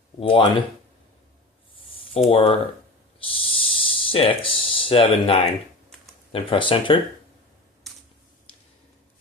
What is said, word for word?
one, four, six, seven, nine. Then press enter.